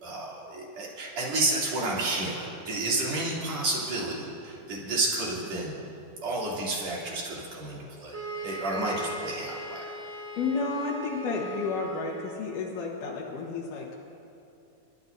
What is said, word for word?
Uh, at least that's what I'm hearing. I- Is there any possibility that this could have been, all of these factors could have come into play? Eh, Or am I just way out of whack? No, I think that you are right because he is like that. Like when he's like